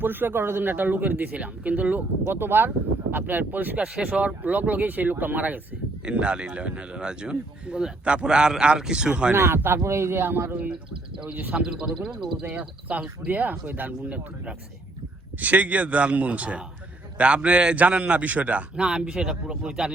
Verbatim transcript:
পরিষ্কার করার জন্য একটা লোকের দিয়েছিলাম, কিন্তু গতবার আপনার পরিষ্কার শেষ হওয়ার লগ লগেই সেই লোকটা মারা গেছে। তারপরে আর আর কিছু হয় না। তারপরে এই যে আমার ওই ওই যে শান্তির কথা বললেন, ও যে চাষ দিয়া ওই ধান বুনে রাখছে, সে গিয়ে ধান বুনছে। তা আপনি জানেন না বিষয়টা? না, আমি বিষয়টা পুরোপুরি জানি।